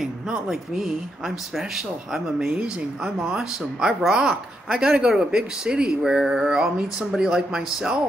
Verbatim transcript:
Not like me. I'm special. I'm amazing. I'm awesome. I rock. I gotta go to a big city where I'll meet somebody like myself.